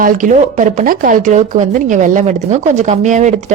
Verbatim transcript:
கால் kilo பருப்புனா கால் கிலோவுக்கு வந்து நீங்க வெல்லம் எடுத்துங்க. கொஞ்சம் கம்மியாவே எடுத்துட்டா